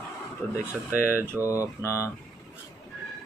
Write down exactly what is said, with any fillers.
तो देख सकते हैं जो अपना